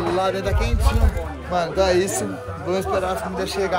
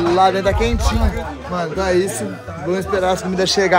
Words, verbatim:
Lá dentro tá quentinho. Mano, então é isso. Vamos esperar as comidas chegar.